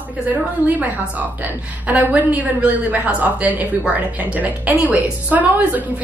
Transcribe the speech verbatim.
because I don't really leave my house often, and I wouldn't even really leave my house often if we weren't in a pandemic anyways. So I'm always looking for